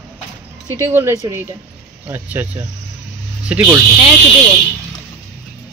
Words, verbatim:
City গোল্ডের চুড়ি এটা। আচ্ছা আচ্ছা, সিটি গোল্ড। হ্যাঁ সিটি গোল্ড।